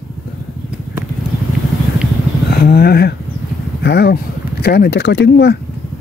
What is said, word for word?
À, à không, cái này chắc có trứng quá.